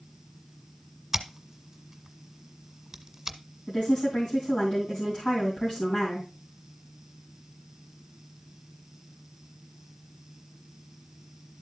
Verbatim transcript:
The business that brings me to London is an entirely personal matter.